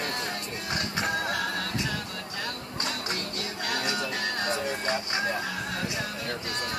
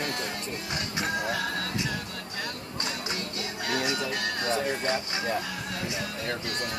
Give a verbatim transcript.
Yeah.